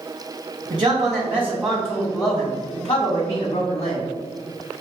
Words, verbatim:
To jump on that mess of farm tools below him would probably mean a broken leg.